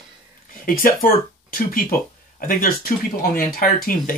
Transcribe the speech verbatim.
Except for two people. I think there's two people on the entire team that